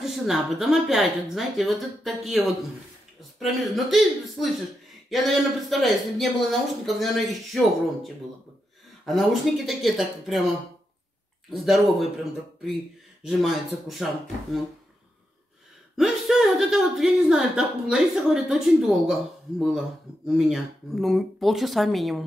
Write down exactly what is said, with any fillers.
Тишина, потом опять, вот знаете, вот это такие вот... Ну ты слышишь, я, наверное, представляю, если бы не было наушников, наверное, еще громче было бы. А наушники такие, так прямо здоровые, прям так прижимаются к ушам. Ну, ну и все, и вот это вот, я не знаю, так Лариса говорит, очень долго было у меня. Ну, полчаса минимум.